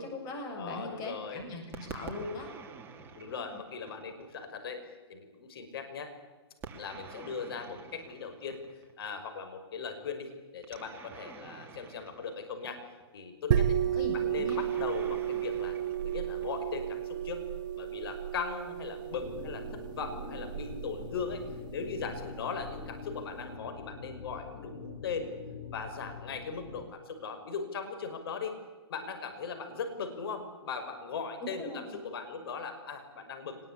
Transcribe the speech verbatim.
Chắc lúc đó bạn thiết Ờ, đúng kế rồi. cảm nhận thật sợ luôn đó. Ừm, đúng rồi, có khi là bạn ấy cũng sợ thật đấy. Thì mình cũng xin phép nhá, là mình sẽ đưa ra một cái cách nghĩ đầu tiên, à, hoặc là một cái lời khuyên đi, để cho bạn có thể là xem xem là có được hay không nha. Thì tốt nhất ấy, Có gì bạn nên bắt đầu bằng cái việc là thứ nhất là gọi tên cảm xúc trước. Bởi vì là căng hay là bực hay là thất vọng hay là bị tổn thương ấy, nếu như giả sử đó là những cảm xúc mà bạn đang có thì bạn nên gọi đúng tên và giảm ngay cái mức độ cảm xúc đó. Ví dụ trong cái trường hợp đó đi, bạn đang cảm thấy là bạn rất bực, đúng không? Và bạn gọi tên cái cảm xúc của bạn lúc đó là, à, bạn đang bực.